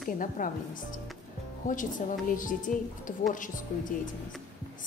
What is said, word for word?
направленности. Хочется вовлечь детей в творческую деятельность,